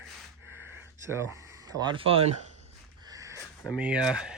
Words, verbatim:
So, a lot of fun. Let me uh,